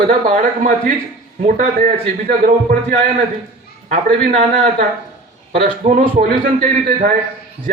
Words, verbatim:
બધા બાળકમાંથી જ મોટા થયા છીએ, બીજા ગ્રહ ઉપરથી આવ્યા નથી. આપણે બી નાના હતા. પ્રશ્નોનું સોલ્યુશન કઈ રીતે થાય?